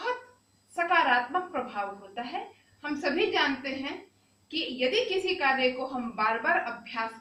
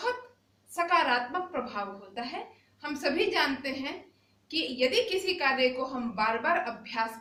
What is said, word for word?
बहुत सकारात्मक प्रभाव होता है। हम सभी जानते हैं कि यदि किसी कार्य को हम बार बार अभ्यास